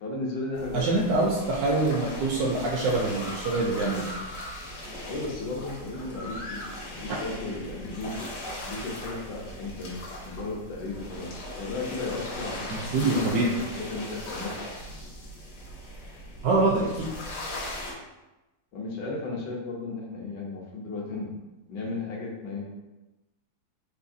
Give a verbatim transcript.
فبالنسبه لي انا عشان انت عاوز تحاول انك توصل لحاجه شبه الشبه اللي بيعملها. ايوه بس برضه ممكن اه ده اكيد. مش عارف، انا شايف برضه ان احنا ايه يعني المفروض دلوقتي نعمل حاجه ما